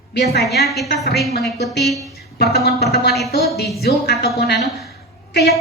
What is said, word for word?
Biasanya kita sering mengikuti pertemuan-pertemuan itu di Zoom ataupun anu kayak